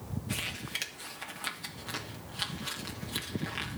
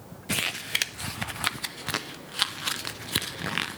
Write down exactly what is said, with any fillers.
(no speech)